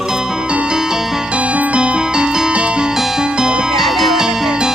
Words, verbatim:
(no speech)